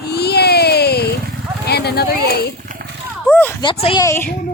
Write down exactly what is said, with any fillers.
Yay! And another yay. Whew, that's a yay.